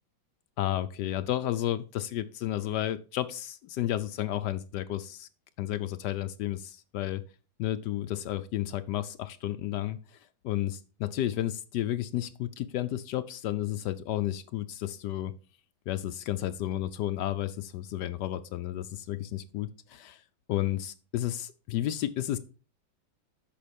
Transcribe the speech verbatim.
Ah, okay, ja doch, also das ergibt Sinn, also weil Jobs sind ja sozusagen auch ein sehr groß ein sehr großer Teil deines Lebens, weil, ne, du das auch jeden Tag machst, acht Stunden lang. Und natürlich, wenn es dir wirklich nicht gut geht während des Jobs, dann ist es halt auch nicht gut, dass du, wie heißt das, die ganze Zeit so monoton arbeitest, so so wie ein Roboter, ne? Das ist wirklich nicht gut. Und ist es wie wichtig ist es